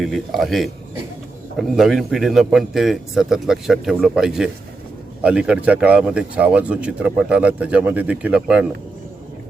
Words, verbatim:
आहे आणि नवीन पिढीनं पण ते सतत लक्षात ठेवलं पाहिजे. अलीकडच्या काळामध्ये छावा जो चित्रपट आला त्याच्यामध्ये देखील आपण